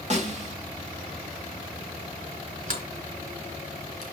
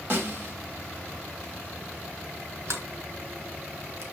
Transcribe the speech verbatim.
(no speech)